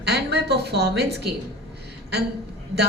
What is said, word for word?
and my performance came, and